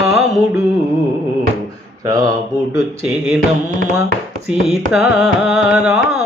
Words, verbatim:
రాముడు రాముడొచ్చేనమ్మ సీతారాముడొచ్చేనమ్మ